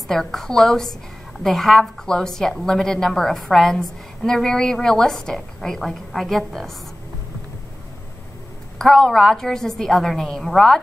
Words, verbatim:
They're close, they have close yet limited number of friends, and they're very realistic, right? Like, I get this. Carl Rogers is the other name. Rogers